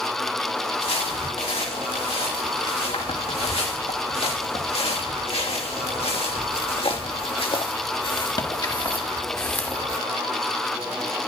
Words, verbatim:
(no speech)